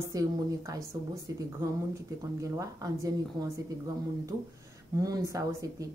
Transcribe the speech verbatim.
cérémonie Kaisobo, c'était grand monde qui était contre Gelwa. Andiani Kouan, c'était grand monde tout. Moun Sao, c'était